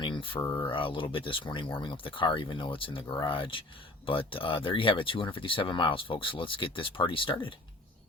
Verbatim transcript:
for a little bit this morning, warming up the car, even though it's in the garage. But uh, there you have it, two hundred fifty-seven miles, folks. So let's get this party started.